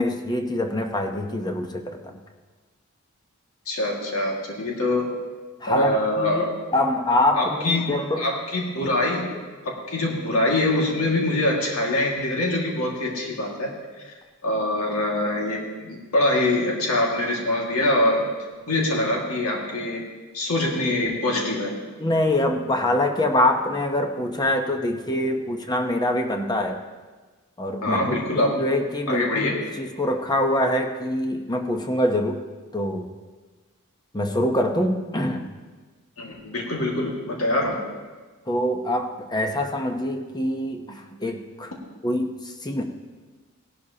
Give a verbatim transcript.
इस ये चीज़ अपने फ़ायदे की ज़रूर से करता। अच्छा, अच्छा, चलिए तो अ, हालाँकि अब आप आपकी जब आपकी बुराई आपकी जो बुराई है उसमें भी मुझे अच्छाइयाँ ही दिख रही हैं, जो कि बहुत ही अच्छी बात है। और ये बड़ा ही अच्छा आपने रिस्पॉन्स दिया और मुझे अच्छा लगा कि आपकी सोच इतनी पॉजिटिव है। नहीं, अब हालाँकि अब आपने अगर पूछा है तो देखिए पूछना मेरा भी बनता है और हाँ, मैंने बिल्कुल भी आप जो है कि आगे बिल्कुल बढ़िए। इस चीज़ को रखा हुआ है कि मैं पूछूँगा ज़रूर। तो मैं शुरू कर दूँ? हुँ, बिल्कुल, बिल्कुल, मैं तैयार हूँ। तो आप ऐसा समझिए कि एक कोई सीन है